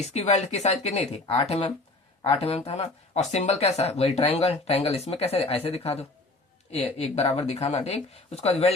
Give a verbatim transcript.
इसकी वेल्थ की साइज कितनी थी, आठ एम एम, आठ एम एम था ना। और सिंबल कैसा है, वही ट्रायंगल, ट्रायंगल इसमें कैसे ऐसे दिखा दो, ये एक बराबर दिखाना, ठीक। उसके बाद वेल्ड